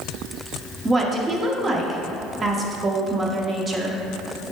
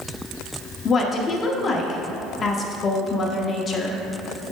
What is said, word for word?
What did he look like? Asked Old Mother Nature.